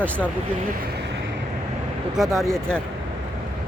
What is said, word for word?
Arkadaşlar bugünlük bu kadar yeter.